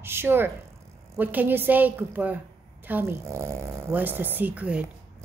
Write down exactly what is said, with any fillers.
Sure. What can you say, Cooper? Tell me, what's the secret?